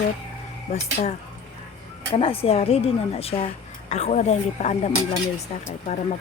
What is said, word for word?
basta kana siya ready na na siya. Ako na dahil gipaandam ang lamesa kay para mag